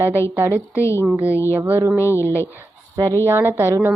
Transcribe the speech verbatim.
அதை தடுத்து இங்கு எவருமே இல்லை. சரியான தருணம்